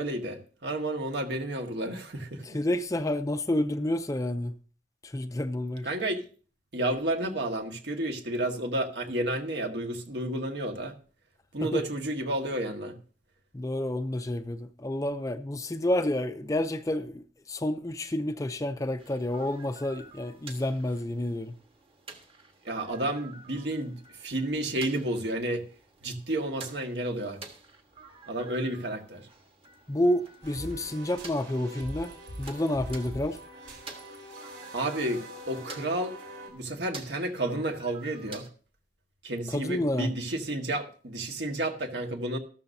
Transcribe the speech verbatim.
Öyleydi. Hanım hanım onlar benim yavrularım. T-Rex nasıl öldürmüyorsa yani. Çocukların olmayı. Kanka yavrularına bağlanmış. Görüyor işte biraz. O da yeni anne ya. Duygus, duygulanıyor o da. Bunu da çocuğu gibi alıyor yanına. Doğru, onu da şey yapıyordu. Allah'ım ya. Bu Sid var ya gerçekten son üç filmi taşıyan karakter ya. O olmasa yani izlenmez, yemin ediyorum. Ya adam bildiğin filmi şeyini bozuyor. Hani ciddi olmasına engel oluyor. Adam öyle bir karakter. Bu bizim Sincap ne yapıyor bu filmde? Burada ne yapıyordu kral? Abi o kral bu sefer bir tane kadınla kavga ediyor. Kendisi Kadınla. gibi bir dişi sincap, dişi sincap da kanka bunun